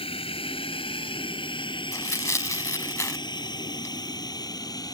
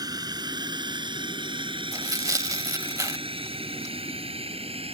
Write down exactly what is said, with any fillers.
(no speech)